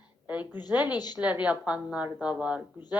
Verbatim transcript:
E, güzel işler yapanlar da var. Güzel